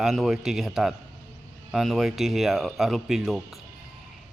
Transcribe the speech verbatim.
अनोळखी घेतात. अनोळखी हे आरोपी लोक